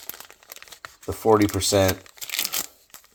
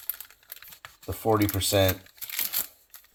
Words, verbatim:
the forty percent